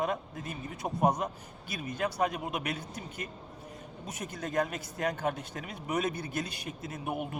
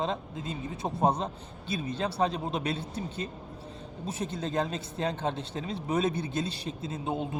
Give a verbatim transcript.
Dediğim gibi çok fazla girmeyeceğim. Sadece burada belirttim ki bu şekilde gelmek isteyen kardeşlerimiz böyle bir geliş şeklinde olduğu